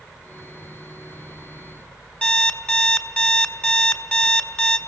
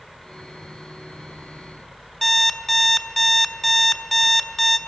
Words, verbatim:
(no speech)